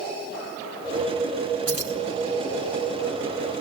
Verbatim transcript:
(no speech)